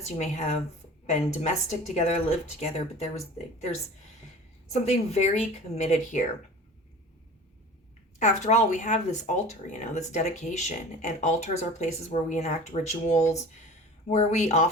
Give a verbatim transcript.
You may have been domestic together, lived together, but there was there's something very committed here. After all, we have this altar, you know, this dedication, and altars are places where we enact rituals, where we offer